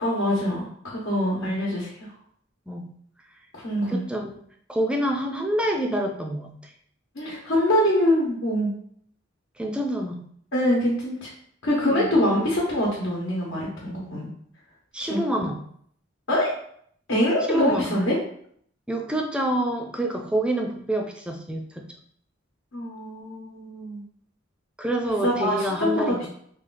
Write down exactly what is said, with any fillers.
어 맞아. 그거 알려주세요. 어. 궁금. 그쪽 거기는 한 한 달 기다렸던 것 같아. 한 달이면 뭐. 괜찮잖아. 네, 괜찮지. 그 금액도 안 비쌌던 것 같은데 언니가 말했던 거 보면. 십오만 원. 에? 엥? 너무 비싼데? 육 호점 그러니까 거기는 복비가 비쌌어. 육 호점. 어. 그래서 대기가 한 달이.